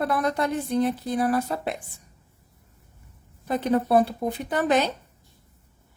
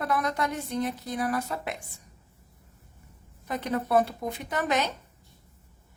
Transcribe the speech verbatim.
para dar um detalhezinho aqui na nossa peça. Tô aqui no ponto puff também.